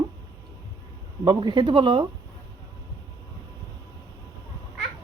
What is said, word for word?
বাবুকে খেতে বলো।